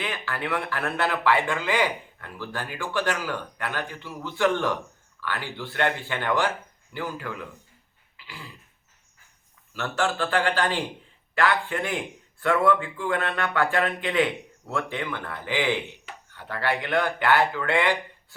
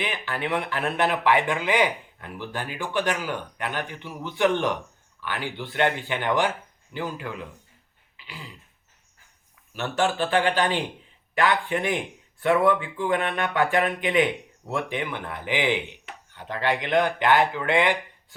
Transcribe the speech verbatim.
आणि मग आनंदानं पाय धरले आणि बुद्धांनी डोकं धरलं, त्यांना तिथून उचललं आणि दुसऱ्या बिछाण्यावर नेऊन ठेवलं. नंतर तथागतांनी त्या क्षणी सर्व भिक्खूगणांना पाचारण केले व ते म्हणाले. आता काय केलं, त्याच वेळेत